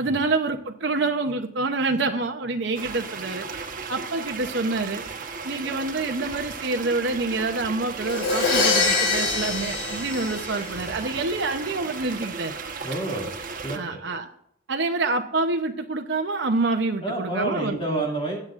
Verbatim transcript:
அதனால ஒரு குற்ற உணர்வு உங்களுக்கு தோண வேண்டாமா? அப்படின்னு என்கிட்ட சொன்னாரு. அப்பா கிட்ட சொன்னாரு. நீங்க வந்து இந்த மாரி செய்றத விட, நீங்க ஏதாவது அம்மாவுக்கு ஏதாவது ஒரு காஃபி போட்டு குடுத்து பேசலாமே அப்படின்னு வந்து சால்வ் பண்ணாரு. அது எல்லைய அங்கேயே அவர் நிறுத்திக்கிட்டாரு. ஓ! ஆ, சிறப்பு. ஆ. அதே மாரி அப்பாவையும் விட்டு குடுக்காம, அம்மாவையும் ஆ விட்டு குடுக்காம பரவால்ல. அவர் இந்த அந்த வய